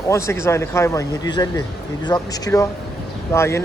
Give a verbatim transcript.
on sekiz aylık hayvan yedi yüz elli yedi yüz altmış kilo. Daha yeni